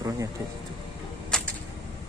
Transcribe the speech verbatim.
Rohnya di situ.